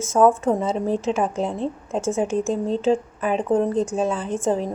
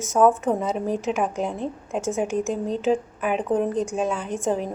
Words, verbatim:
Soft होणार मीठ टाकल्याने, त्याच्यासाठी इथे मीठ ॲड करून घेतलेलं आहे चवीनुसार.